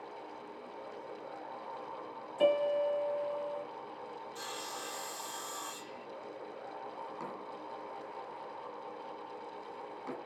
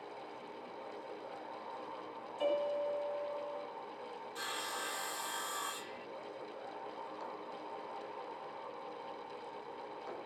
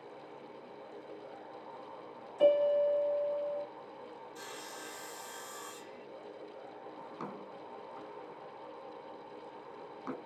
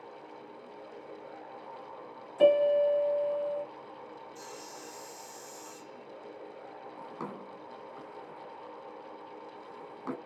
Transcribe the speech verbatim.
(no speech)